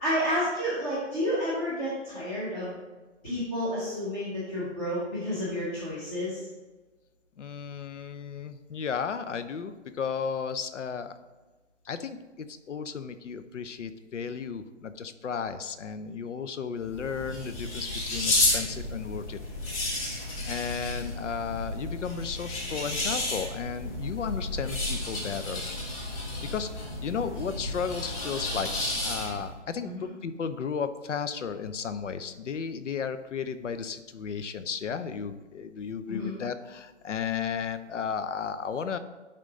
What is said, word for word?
I ask you, like, do you ever get tired of people assuming that you're broke because of your choices? Mm, yeah, I do because uh, I think it's also make you appreciate value, not just price, and you also will learn the difference between expensive and worth it. And uh, you become resourceful and careful, and you understand people better. Because you know what struggles feels like. Uh, I think broke people grew up faster in some ways. They they are created by the situations. Yeah, you do you agree with Mm-hmm. that? And uh, I wanna